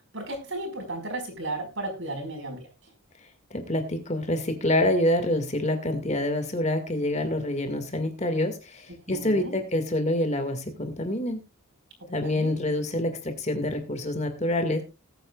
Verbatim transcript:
¿Por qué es tan importante reciclar para cuidar el medio ambiente? Te platico, reciclar ayuda a reducir la cantidad de basura que llega a los rellenos sanitarios y esto Ujú. evita que el suelo y el agua se contaminen. Ok. También reduce la extracción de recursos naturales